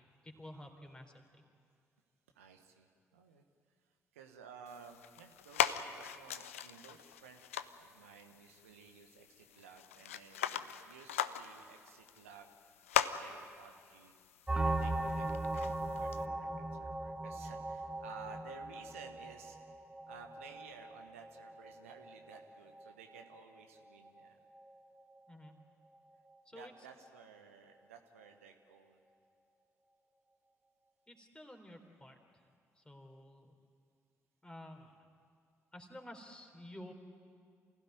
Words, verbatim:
it will help you massively. I see. Okay. Because um, yeah, those, I mean, those friends of mine usually use Exit Lab and then use the Exit Lab on the Data server. Because uh, the reason is uh, player on that server is not really that good, so they can always win. Yeah. Hmm. So That it's that's where that's where they go. it's still on your part. So um, as long as you